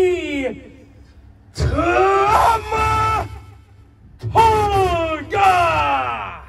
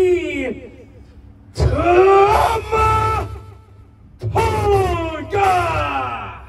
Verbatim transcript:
车马通呀！